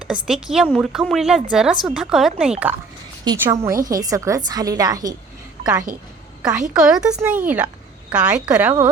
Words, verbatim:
असते की या मूर्ख मुलीला जरासुद्धा कळत नाही का हिच्यामुळे हे सगळं झालेलं आहे. काही काही कळतच नाही हिला. काय करावं